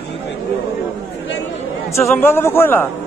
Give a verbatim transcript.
这怎么办？这么困了？